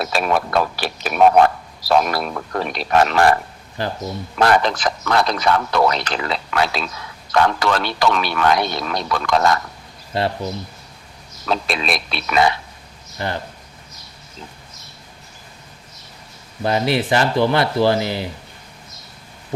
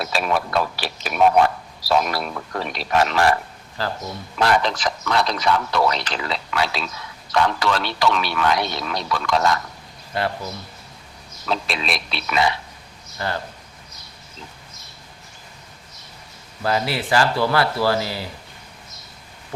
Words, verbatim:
ตั้งแต่งวดเก่าเจ็ดขึ้นมาหอดสองหนึ่งเมื่อคืนที่ผ่านมาครับผมมาตั้งมาตั้งสามตัวให้เห็นเลยหมายถึงสามตัวนี้ต้องมีมาให้เห็นไม่บนก็ล่างครับผมมันเป็นเลขติดนะครับบาทนี่สามตัวมาตัวนี่